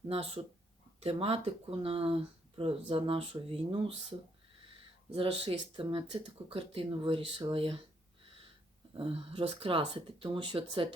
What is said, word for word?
нашу тематику на, про, за нашу війну з, з рашистами. Це таку картину вирішила я розкрасити, тому що це